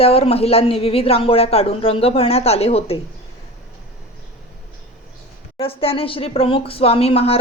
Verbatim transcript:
त्यावर महिलांनी विविध रांगोळ्या काढून रंग भरण्यात आले होते. रस्त्याने श्री प्रमुख स्वामी महाराज